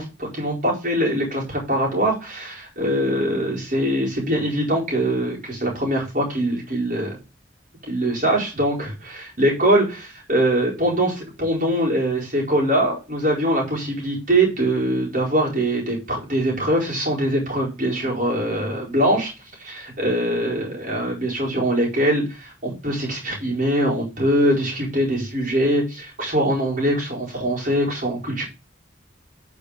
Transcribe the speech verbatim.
qui n'ont pas fait les, les classes préparatoires, euh, c'est c'est bien évident que, que c'est la première fois qu'ils qu'ils, qu'ils le sachent. Donc, l'école, euh, pendant, pendant ces écoles-là, nous avions la possibilité de, d'avoir des, des, des épreuves. Ce sont des épreuves, bien sûr, euh, blanches, euh, bien sûr, durant lesquelles on peut s'exprimer, on peut discuter des sujets, que ce soit en anglais, que ce soit en français, que ce soit en culture